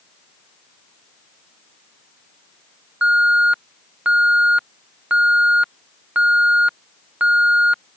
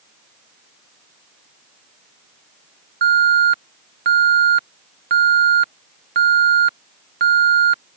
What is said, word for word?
(no speech)